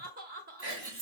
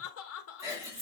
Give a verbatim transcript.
(no speech)